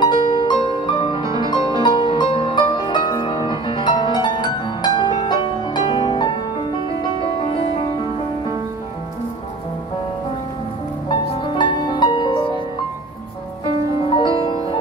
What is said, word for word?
(no speech)